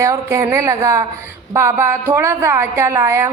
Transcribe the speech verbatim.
और कहने लगा, बाबा थोड़ा सा आटा लाया